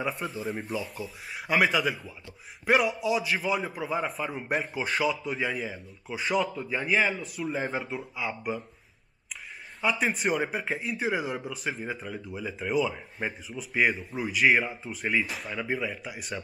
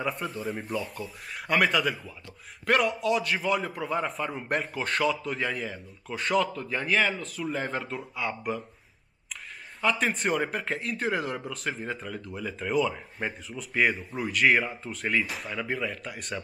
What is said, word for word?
raffreddore mi blocco a metà del quadro. Però oggi voglio provare a fare un bel cosciotto di agnello, il cosciotto di agnello sull'Everdur Hub. Attenzione, perché in teoria dovrebbero servire tra le due e le tre ore. Metti sullo spiedo, lui gira, tu sei lì, fai una birretta e sei a